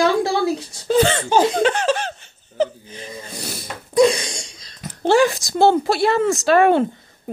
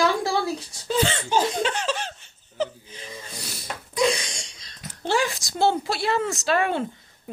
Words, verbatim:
Kann da nichts mehr. Lift, Mum, put your hands down.